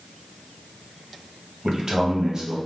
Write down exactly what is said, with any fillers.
Would you tell me next door?